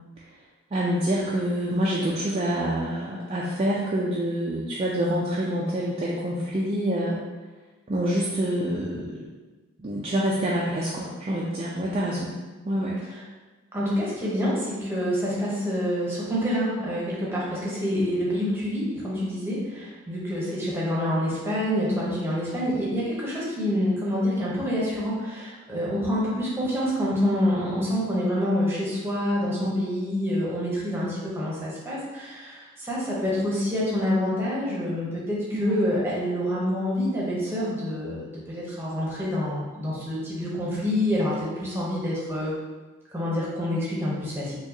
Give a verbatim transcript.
À me dire que moi j'ai d'autres choses à à faire que de tu vois, de rentrer dans tel ou tel conflit, heu, donc juste, heu, tu vois, rester à ma place, quoi, j'ai envie de dire. Ouais, tu as raison. Ouais, ouais. En tout Mmh. cas, ce qui est bien, c'est que ça se passe, heu, sur ton terrain, heu, quelque part, parce que c'est le pays où tu vis, comme tu disais, vu que c'est chez ta grand-mère en Espagne, toi tu vis en Espagne. Il y a il y a quelque chose qui, mmh, comment dire, qui est un peu réassurant. Heu, on prend un peu plus confiance quand on on sent qu'on est vraiment, heu, chez soi, dans son pays, heu, on maîtrise un petit peu comment ça se passe. Ça, ça peut être aussi à ton avantage, heu, peut-être que, Ouais. heu, elle aura moins envie, ta belle-sœur, de de peut-être rentrer dans dans ce type de conflit. Elle aura peut-être plus envie d'être, heu, comment dire, qu'on lui explique un peu plus facile.